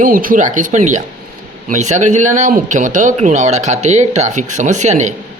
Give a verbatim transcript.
હું છું રાકેશ પંડ્યા. મહીસાગર જિલ્લાના મુખ્ય મથક લુણાવાડા ખાતે ટ્રાફિક સમસ્યાને